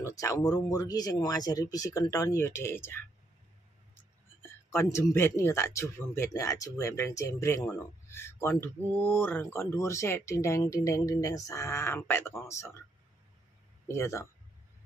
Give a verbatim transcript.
Cak umur-umur ki sing mau ajari pisi kenton ya dek cah. Kon jembet ya tak jembet ya jembreng-jembreng ngono. Kon dhuwur, kon dhuwur sik tindeng-tindeng-tindeng sampai tok ngisor. Iya toh.